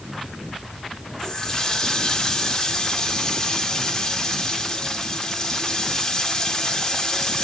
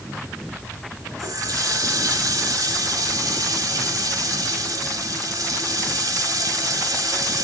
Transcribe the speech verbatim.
(no speech)